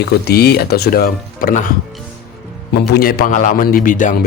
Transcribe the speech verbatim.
ikuti atau sudah pernah mempunyai pengalaman di bidang